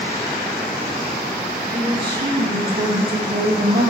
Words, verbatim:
She is going to